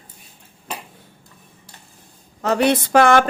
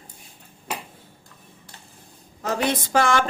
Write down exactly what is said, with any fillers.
अब इस पर आप